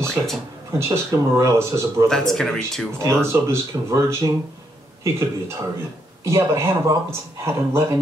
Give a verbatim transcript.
Second, Francesco Morales has a brother. That's going to be too hard. If the unsub is converging, he could be a target. Yeah, but Hannah Robinson had an eleven